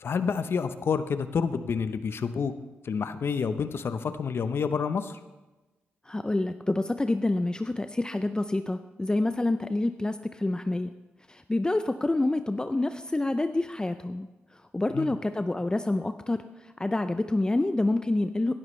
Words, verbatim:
فهل بقى في أفكار كده تربط بين اللي بيشوفوه في المحمية وبين تصرفاتهم اليومية بره مصر؟ هاقول لك ببساطة جدًا لمّا يشوفوا تأثير حاجات بسيطة زي مثلًا تقليل البلاستيك في المحمية، بيبدأوا يفكروا إن هم يطبقوا نفس العادات دي في حياتهم، وبرضه لو مم. كتبوا أو رسموا أكتر عادة عجبتهم يعني ده ممكن ينقله